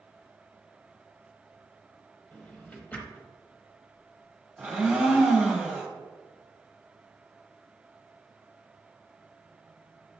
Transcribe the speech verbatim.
(no speech)